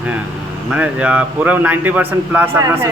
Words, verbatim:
হ্যাঁ মানে পুরো নাইনটি পার্সেন্ট প্লাস আপনার